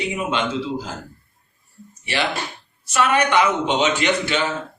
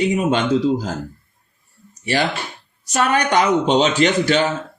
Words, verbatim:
ingin membantu Tuhan. Ya, Sarai tahu bahwa dia sudah